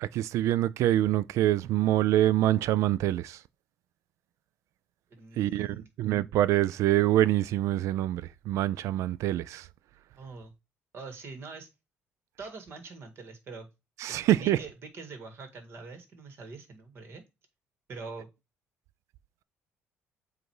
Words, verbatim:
Aquí estoy viendo que hay uno que es mole manchamanteles. Y Mm, me parece buenísimo ese nombre, manchamanteles. oh, oh, sí, no, es, todos manchan manteles, pero vi Sí. que, vi que es de Oaxaca. La verdad es que no me sabía ese nombre, ¿eh? Pero